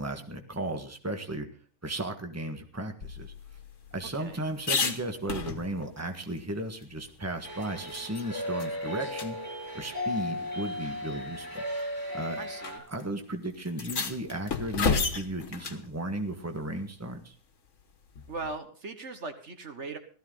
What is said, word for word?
last minute calls, especially for soccer games or practices. I okay. sometimes second guess whether the rain will actually hit us or just pass by, so seeing the storm's direction or speed would be really useful. Uh, I see. Are those predictions usually accurate enough to give you a decent warning before the rain starts? Well, features like future radar